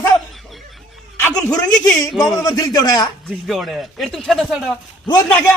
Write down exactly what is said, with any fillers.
আগুন ফুরেঙ্গি কি বাবা দিল দৌড়া দিল দৌড়ে এর তুমি ছাদা ছাড়া রোদ না